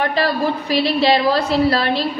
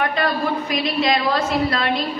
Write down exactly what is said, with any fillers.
What a good feeling there was in learning